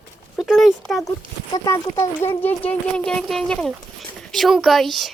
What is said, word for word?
Wait guys, tago, tatago tayo. Diyan, diyan, diyan, diyan, diyan, diyan. So guys,